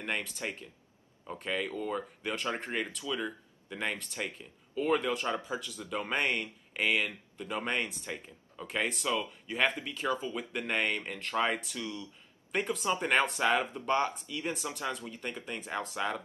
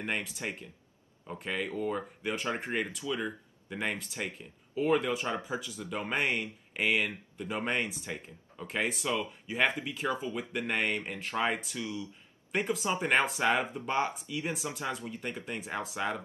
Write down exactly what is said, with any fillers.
the name's taken, okay? Or they'll try to create a Twitter, the name's taken. Or they'll try to purchase a domain and the domain's taken, okay? So you have to be careful with the name and try to think of something outside of the box. Even sometimes when you think of things outside of